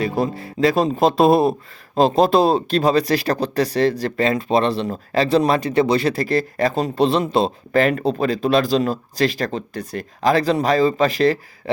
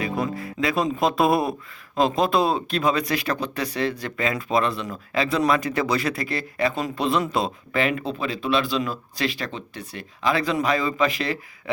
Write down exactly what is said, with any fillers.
দেখুন দেখুন কত কত কিভাবে চেষ্টা করতেছে যে প্যান্ট পরার জন্য। একজন মাটিতে বসে থেকে এখন পর্যন্ত প্যান্ট উপরে তোলার জন্য চেষ্টা করতেছে। আরেকজন ভাই ওই পাশে